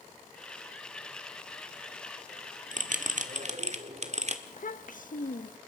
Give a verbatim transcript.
Puppy.